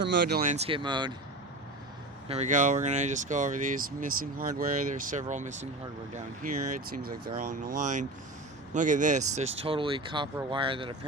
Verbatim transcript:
Mode to landscape mode. There we go. We're gonna just go over these missing hardware. There's several missing hardware down here. It seems like they're all in a line. Look at this. There's totally copper wire that apparently